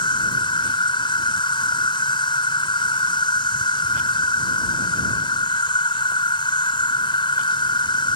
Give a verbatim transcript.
(no speech)